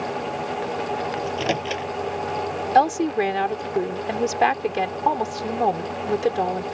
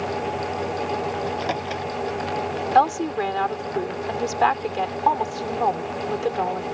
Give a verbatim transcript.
Elsie ran out of the room and was back again almost in a moment with the doll in her